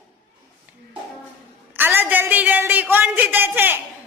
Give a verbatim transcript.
હાલો જલ્દી જલ્દી કોણ જીતે છે?